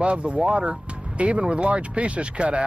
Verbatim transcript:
above the water, even with large pieces cut out.